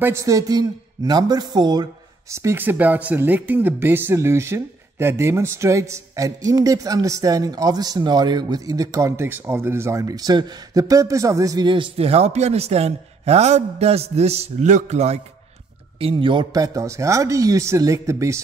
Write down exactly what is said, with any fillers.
Page thirteen, number four, speaks about selecting the best solution that demonstrates an in-depth understanding of the scenario within the context of the design brief. So the purpose of this video is to help you understand how does this look like in your P A T task. How do you select the best